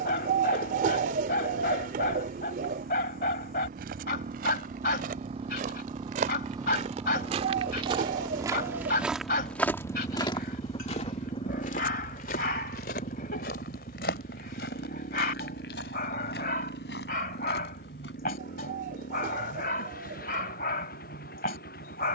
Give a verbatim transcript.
(no speech)